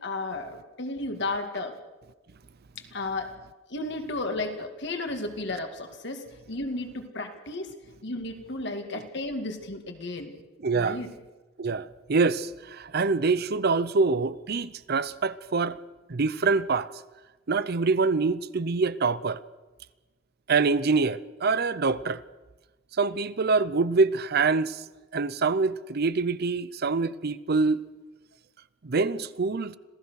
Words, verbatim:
uh, tell you that uh, uh, you need to like failure is a pillar of success. You need to practice. You need to like attempt this thing again, Yeah, right? yeah, yes. And they should also teach respect for different paths. Not everyone needs to be a topper, an engineer, or a doctor. Some people are good with hands, and some with creativity, some with people. When schools